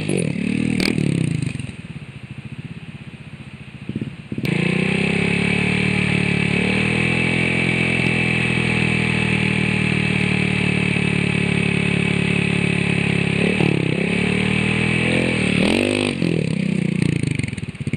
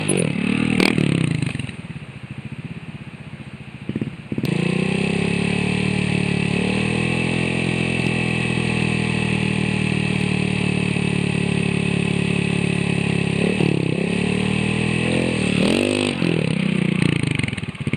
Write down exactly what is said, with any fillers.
(no speech)